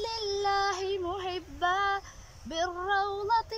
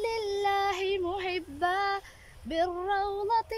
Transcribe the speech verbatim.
لله محبا بالروضة